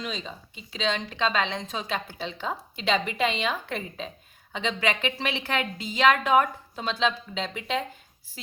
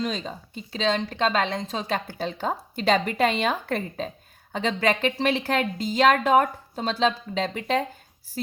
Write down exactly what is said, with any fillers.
होएगा कि करंट का बैलेंस और कैपिटल का कि डेबिट है या क्रेडिट है। अगर ब्रैकेट में लिखा है डी आर डॉट तो मतलब डेबिट है, सी